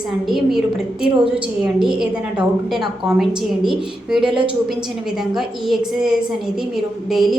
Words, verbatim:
అండి మీరు ప్రతిరోజు చేయండి. ఏదైనా డౌట్ ఉంటే నాకు కామెంట్ చేయండి. వీడియోలో చూపించిన విధంగా ఈ ఎక్సర్సైజ్ అనేది మీరు డైలీ